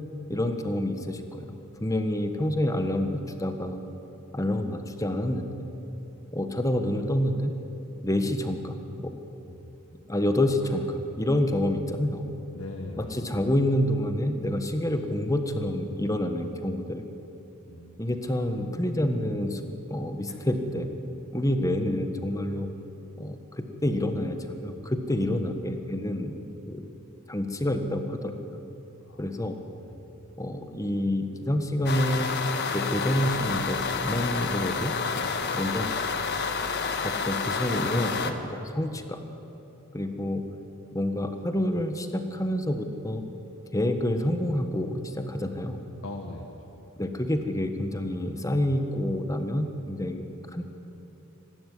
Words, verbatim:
이런 경험이 있으실 거예요. 분명히 평소에 알람을 맞추다가 알람을 맞추지 않았는데 어, 자다가 눈을 떴는데 네 시 전까 뭐, 아 여덟 시 전까 이런 경험이 있잖아요. 네. 마치 자고 있는 동안에 내가 시계를 본 것처럼 일어나는 경우들. 이게 참 풀리지 않는 수, 어, 미스테리인데 우리 뇌는 정말로 어, 그때 일어나야지 하면 그때 일어나게 되는 그 장치가 있다고 하더라고요. 그래서 어, 이 기상시간을 고정하시는 것만으로도 뭔가 어떤 그 시간에 일어나는 성취감, 그리고 뭔가 하루를 시작하면서부터 계획을 성공하고 시작하잖아요. 네, 그게 되게 굉장히 쌓이고 나면 굉장히 큰